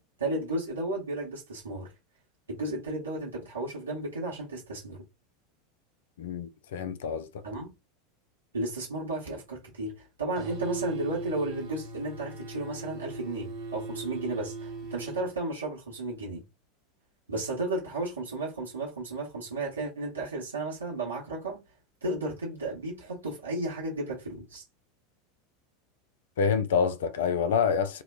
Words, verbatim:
تالت جزء دوت بيقول لك ده استثمار. الجزء التالت دوت انت بتحوشه في جنب كده عشان تستثمره. مم. فهمت قصدك. تمام. الاستثمار بقى فيه افكار كتير طبعا. انت مثلا دلوقتي لو الجزء اللي انت عرفت تشيله مثلا ألف جنيه او خمسمية جنيه بس، انت مش هتعرف تعمل مشروع بال خمسمية جنيه، بس هتفضل تحوش خمسمية في خمسمية في خمسمية في خمسمية، هتلاقي ان انت اخر السنه مثلا بقى معاك رقم تقدر تبدا بيه تحطه في اي حاجه تجيب لك فلوس. فهمت قصدك، ايوه. لا يس،